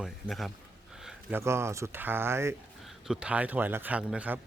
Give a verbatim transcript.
นะครับแล้วก็สุดท้ายสุดท้ายถวายระฆังนะครับ